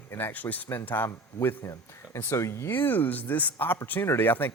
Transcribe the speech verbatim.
and actually spend time with him. And so use this opportunity. I think